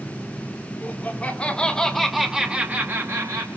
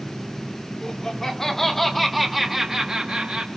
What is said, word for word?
(no speech)